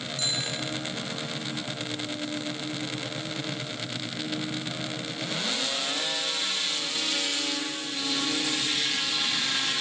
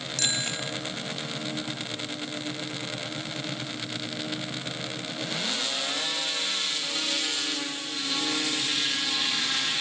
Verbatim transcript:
(no speech)